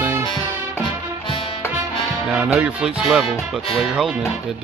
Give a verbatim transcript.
thing. Now I know your flute's level, but the way you're holding it, it